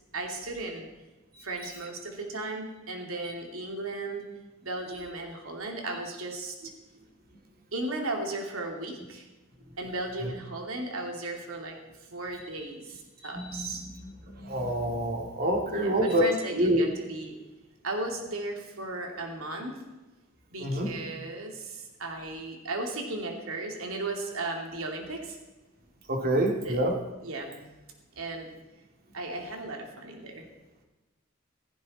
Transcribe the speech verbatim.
I stood in France most of the time, and then England, Belgium, and Holland. I was just England. I was there for a week, and Belgium and Holland. I was there for like four days tops. Oh, okay. Yeah, Well, but France, that's I didn't get to be. I was there for a month mm-hmm. because I I was taking a course, and it was um, the Olympics. Okay. The, Yeah. yeah, and I, I had a lot of fun in there.